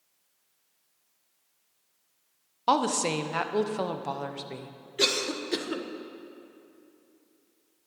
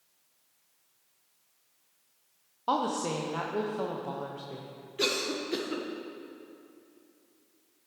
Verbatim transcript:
All the same, that old fellow bothers me.